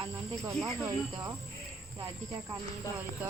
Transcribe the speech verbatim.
ଆନନ୍ଦେ ଗଲା ଭଳି ତ ରାଧିକା କାନି ଧରିତ